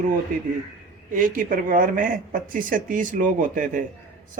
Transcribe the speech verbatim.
शुरू होती थी। एक ही परिवार में पच्चीस से तीस लोग होते थे।